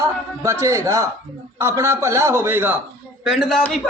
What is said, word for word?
ਬਚੇਗਾ, ਆਪਣਾ ਭਲਾ ਹੋਵੇਗਾ, ਪਿੰਡ ਦਾ ਵੀ